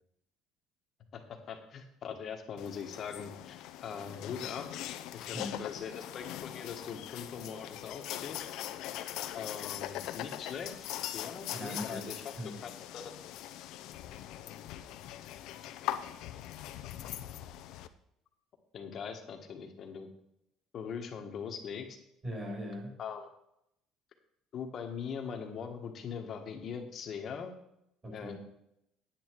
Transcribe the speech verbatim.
Also, erstmal muss ich sagen, äh, Hut ab. Ich habe, äh, sehr Respekt vor dir, dass du um fünf Uhr morgens aufstehst. Ähm, nicht schlecht, ja. Also, ich hoffe, du kannst das den Geist natürlich, wenn du früh schon loslegst. Ja, ja. Ähm, du, bei mir, meine Morgenroutine variiert sehr. Äh, Okay.